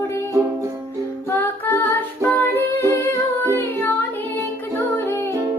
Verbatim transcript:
আকাশ পারে ওই অনেক দূরে